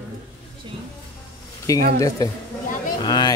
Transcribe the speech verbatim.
¿Quién es el de este? Ay.